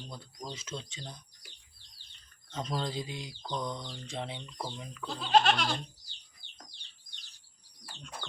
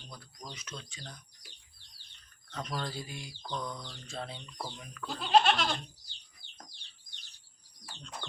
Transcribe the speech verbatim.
মতো পোস্ট হচ্ছে না। আপনারা যদি জানেন কমেন্ট করে বলবেন।